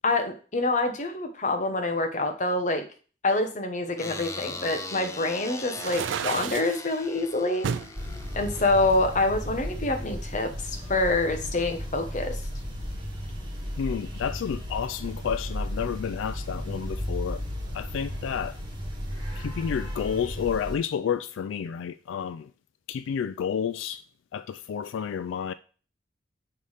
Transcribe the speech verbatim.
I you know, I do have a problem when I work out though, like, I listen to music and everything, but my brain just, like, wanders really easily, and so I was wondering if you have any tips for staying focused? Hmm, that's an awesome question. I've never been asked that one before. I think that keeping your goals, or at least what works for me, right? Um, keeping your goals at the forefront of your mind